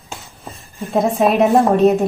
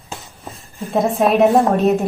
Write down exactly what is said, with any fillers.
ಈ ಥರ ಸೈಡೆಲ್ಲ ಒಡೆಯೋದಿಲ್ಲ.